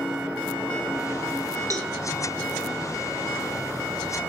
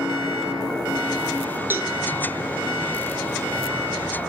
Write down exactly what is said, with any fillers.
(no speech)